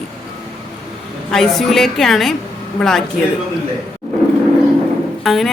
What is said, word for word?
I സിയുലേക്കാണ് ഇവളാക്കിയത്. അങ്ങനെ